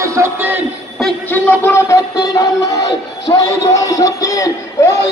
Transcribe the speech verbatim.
বিচ্ছিন্ন কোনো ব্যক্তির নাম নয়, শহীদ রায় শক্তির ওই